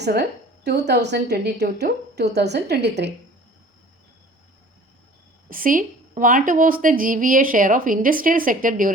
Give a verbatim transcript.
Answer two thousand twenty two to two thousand twenty three. See what was the G V A share of industrial sector during